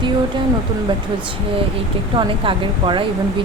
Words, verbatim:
ভিডিওটা নতুন বাট হচ্ছে এই কেকটা অনেক আগের করা ইভেন